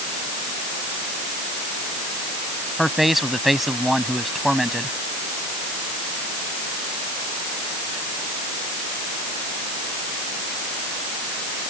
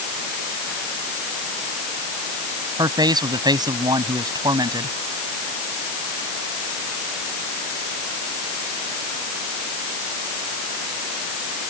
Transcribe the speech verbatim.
Her face was the face of one who is tormented.